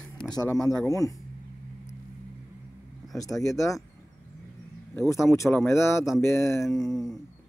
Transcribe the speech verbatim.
una salamandra común. Está quieta. Le gusta mucho la humedad, también